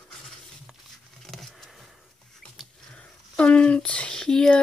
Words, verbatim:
Und hier